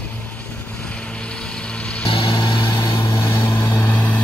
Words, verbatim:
(no speech)